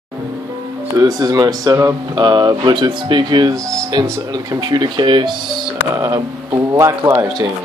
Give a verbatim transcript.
So this is my setup, uh, Bluetooth speakers inside of the computer case, uh, black lighting.